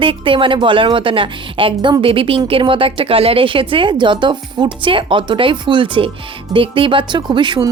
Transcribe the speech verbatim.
দেখতে মানে বলার মতো না, একদম বেবি পিঙ্কের মতো একটা কালার এসেছে, যত ফুটছে অতটাই ফুলছে, দেখতেই পাচ্ছ খুবই সুন্দর।